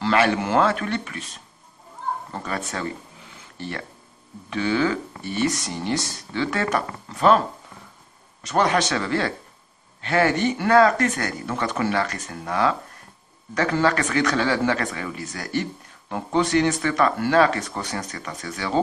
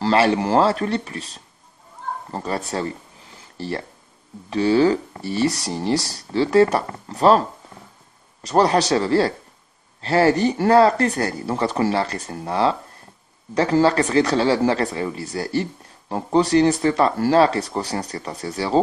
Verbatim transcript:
مع الموا تولي بلس. دونك غتساوي هي دو اي سينوس دو تيتا. مفهوم؟ واش واضحه الشباب ياك؟ هادي ناقص هادي، دونك غتكون ناقص هنا، داك الناقص غيدخل على هاد الناقص غيولي زائد. دونك كوسينوس تيتا ناقص كوسينوس تيتا سي زيرو.